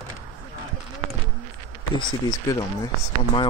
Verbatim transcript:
P C B's good on this, on my